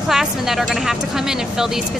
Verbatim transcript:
upperclassmen that are going to have to come in and fill these positions.